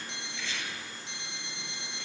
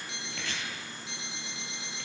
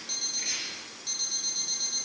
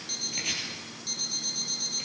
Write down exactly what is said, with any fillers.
(no speech)